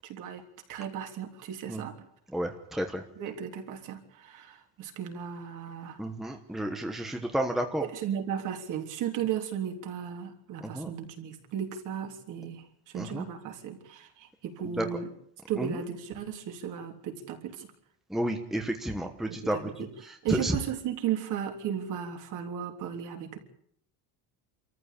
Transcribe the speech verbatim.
tu dois être très patient, tu sais Mm. ça? Ouais, très, très. Très, très, très patient. Parce que là, Mhm. Je, je, je suis totalement d'accord. ce n'est pas facile. Surtout dans son état, la façon Mhm. dont tu m'expliques ça, c'est, ce ne sera Mhm. pas facile. Et pour D'accord. stopper Mhm. l'addiction, ce sera petit à petit. Oui, effectivement, petit Petit à à petit. petit. Et C'est- je c'est- pense aussi qu'il fa- qu'il va falloir parler avec